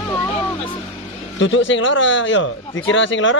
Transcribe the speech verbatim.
Duduk sing lara, yo dikira sing lara.